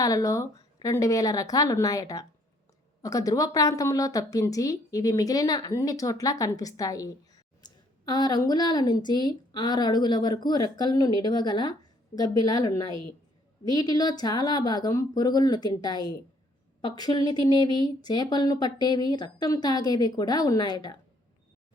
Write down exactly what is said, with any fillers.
లలో రెండు వేల రకాలున్నాయట. ఒక ధ్రువ ప్రాంతంలో తప్పించి ఇవి మిగిలిన అన్ని చోట్ల కనిపిస్తాయి. ఆరు అంగుళాల నుంచి ఆరు అడుగుల వరకు రెక్కలను నిడవగల గబ్బిలాలున్నాయి. వీటిలో చాలా భాగం పురుగులను తింటాయి. పక్షుల్ని తినేవి, చేపలను పట్టేవి, రక్తం తాగేవి కూడా ఉన్నాయట.